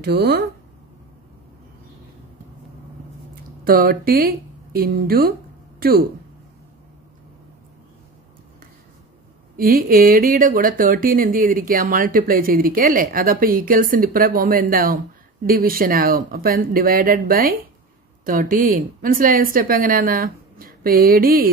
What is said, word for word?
into thirty into two. E A D യുടെ thirteen എന്ത് ചെയ്തിരിക്കുക മൾട്ടിപ്ലൈ ചെയ്തിരിക്കുക അല്ലേ അതപ്പോൾ ഈക്വൽസിന്റെ ഇപ്പുറം പോകുമ്പോൾ എന്താവും ഡിവിഷൻ ആവും അപ്പോൾ ഡിവൈഡഡ് ബൈ thirteen മനസ്സിലായ സ്റ്റെപ്പ് എങ്ങനെയാണ് അപ്പോൾ A D